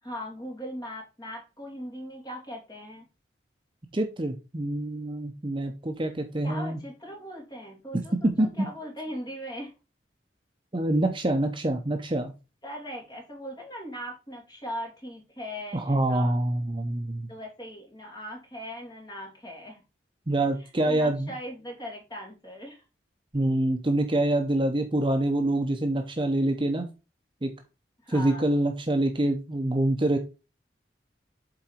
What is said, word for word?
हाँ, Google map. Map को हिंदी में क्या कहते हैं? चित्र। हम्म, मैप को क्या कहते क्या हैं? चित्र बोलते हैं? सोचो सोचो, क्या बोलते हैं हिंदी में? अ, नक्शा नक्शा नक्शा। करेक्ट, ऐसे बोलते हैं ना, नाक नक्शा, ठीक है, ऐसा। हाँ। तो वैसे ही, न आंख है न नाक है। याद क्या याद। नक्शा इज द करेक्ट आंसर। हम्म, तुमने क्या याद दिला दिया, पुराने वो लोग जैसे नक्शा ले लेके ना, एक फिजिकल हाँ, नक्शा लेके घूमते रहे।